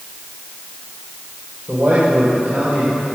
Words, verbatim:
The wife of the county